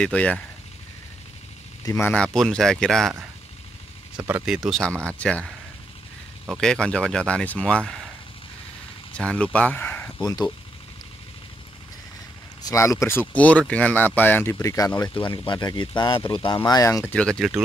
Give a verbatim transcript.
itu ya. Dimanapun saya kira seperti itu sama aja. Oke, konco-konco tani semua, jangan lupa untuk selalu bersyukur dengan apa yang diberikan oleh Tuhan kepada kita, terutama yang kecil-kecil dulu.